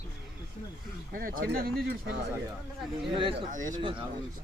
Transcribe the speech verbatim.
చిన్నది ఉంది చూడు